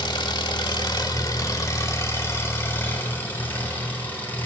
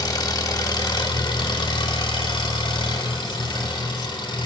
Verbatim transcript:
(no speech)